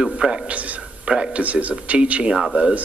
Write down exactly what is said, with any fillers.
practices, practices of teaching others